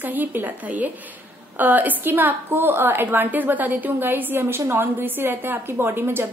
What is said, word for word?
का ही पिला था ये। uh, इसकी मैं आपको एडवांटेज uh, बता देती हूँ गाइज। ये हमेशा नॉन ग्रीसी रहता है आपकी बॉडी में जब